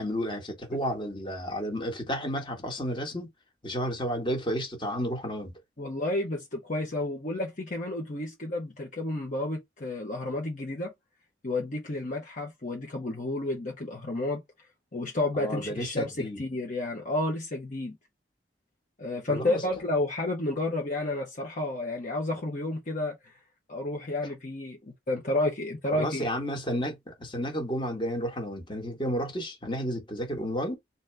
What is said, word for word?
يعملوه يعني يفتتحوه على ال على الم افتتاح المتحف أصلًا الرسمي لشهر سبعة الجاي، فقشطة تعالَ نروح أنا وأنت. والله بس طب كويس أوي، وباقول لك في كمان أوتوبيس كده بتركبه من بوابة الأهرامات الجديدة، يوديك للمتحف ويوديك أبو الهول ويوديك الأهرامات، ومش هتقعد بقى آه، تمشي ده في لسه الشمس جديد. كتير يعني، آه لسه جديد. آآ، فأنت إيه خلاص رأيك لو حابب نجرّب يعني؟ أنا الصراحة يعني عاوز أخرج يوم كده أروح يعني فيه، أنت رأيك إيه أنت رأيك خلاص يا إيه؟ عم، أستناك أستناك الجمعة الجاية نروح أنا وأنت، أنا كده كده ما رُحتش، هنحجز التذاكر أونلاين